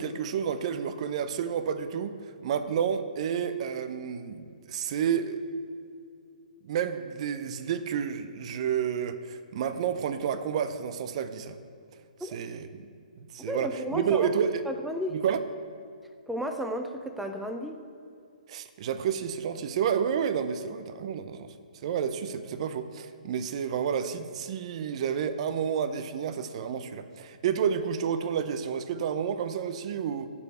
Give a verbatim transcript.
quelque chose dans lequel je ne me reconnais absolument pas du tout maintenant, et euh, c'est même des idées que je maintenant prends du temps à combattre. C'est dans ce sens-là que je dis ça. C'est, c'est Ouais, voilà. pour moi, Mais ça bon, et toi, montre que tu as grandi. et- quoi? Pour moi, ça montre que tu as grandi. J'apprécie, c'est gentil. C'est vrai, oui, oui, non, mais c'est vrai, t'as raison dans un sens. C'est vrai là-dessus, c'est c'est pas faux. Mais c'est, enfin voilà, si, si j'avais un moment à définir, ça serait vraiment celui-là. Et toi, du coup, je te retourne la question. Est-ce que t'as un moment comme ça aussi ou...